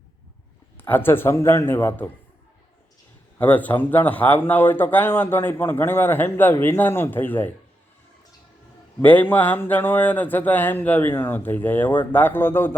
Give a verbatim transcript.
આ છે સમજણની વાતો. હવે સમજણ હાવ ના હોય તો કાંઈ વાંધો નહીં, પણ ઘણીવાર સમજા વિનાનું થઈ જાય. બેયમાં સમજણ હોય અને છતાં સમજા વિનાનું થઈ જાય. એવો એક દાખલો દઉં.